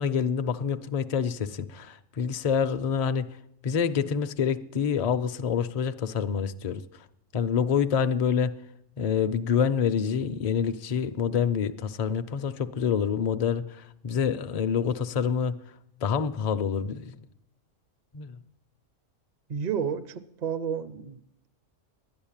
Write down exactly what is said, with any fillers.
geldiğinde bakım yaptırma ihtiyacı hissetsin. Bilgisayarını hani bize getirmesi gerektiği algısını oluşturacak tasarımlar istiyoruz. Yani logoyu da hani böyle e, bir güven verici, yenilikçi, modern bir tasarım yaparsak çok güzel olur. Bu modern bize e, logo tasarımı daha mı pahalı olur? Yo, çok pahalı